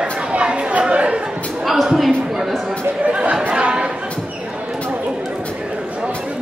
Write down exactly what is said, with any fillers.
I was playing for this one.